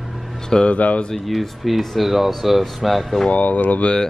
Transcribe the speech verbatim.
So that was a used piece that also smacked the wall a little bit.